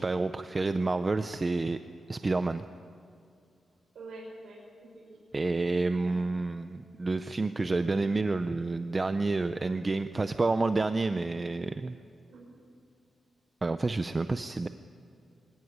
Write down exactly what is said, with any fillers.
super-héros préféré de Marvel, c'est Spider-Man. Ouais, ouais. Et hum, le film que j'avais bien aimé, le, le dernier euh, Endgame, enfin c'est pas vraiment le dernier, mais ouais, en fait je sais même pas si c'est